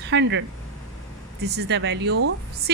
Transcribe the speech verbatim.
one hundred. This is the value of six.